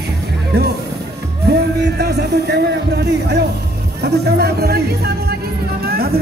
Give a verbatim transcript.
Yuk, gue minta satu cewek yang berani. Ayo, satu cewek yang berani. Satu lagi, satu lagi, silakan.